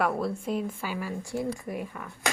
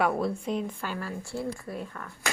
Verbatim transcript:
ต่อวุ้นเส้นใส่มันเช่นเคยค่ะ